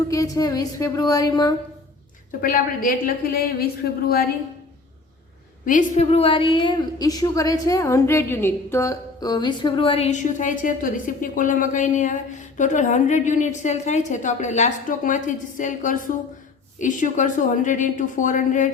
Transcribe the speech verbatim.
કે છે વીસ ફેબ્રુઆરીમાં તો પહેલાં આપણે ડેટ લખી લઈએ વીસ ફેબ્રુઆરી વીસ ફેબ્રુઆરીએ ઇસ્યુ કરે છે હંડ્રેડ યુનિટ તો વીસ ફેબ્રુઆરી ઇસ્યુ થાય છે તો રિસિપ્ટની કોલમમાં કંઈ નહીં આવે ટોટલ હંડ્રેડ યુનિટ સેલ થાય છે તો આપણે લાસ્ટ સ્ટોકમાંથી જ સેલ કરશું ઇસ્યુ કરશું હંડ્રેડ ઇન્ટુ ફોર હંડ્રેડ